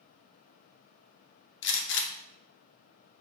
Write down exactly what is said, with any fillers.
(no speech)